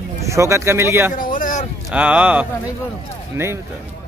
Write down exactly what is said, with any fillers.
शौकत का मिल गया। हाँ नहीं बता